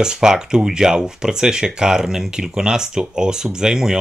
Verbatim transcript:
Z faktu udziału w procesie karnym kilkunastu osób zajmują